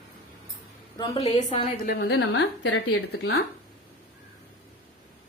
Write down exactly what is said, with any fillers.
ரொம்ப லேசான இதுல வந்து நம்ம திரட்டி எடுத்துக்கலாம்.